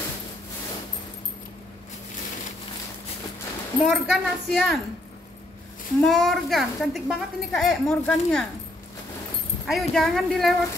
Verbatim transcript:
Morgan Asian. Morgan, cantik banget ini Kak E, Morgannya. Ayo jangan dilewat.